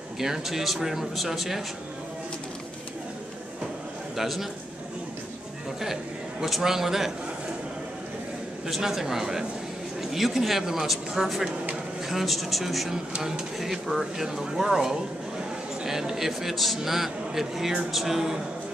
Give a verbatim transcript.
Guarantees freedom of association. Doesn't it? Okay. What's wrong with that? There's nothing wrong with that. You can have the most perfect constitution on paper in the world, and if it's not adhered to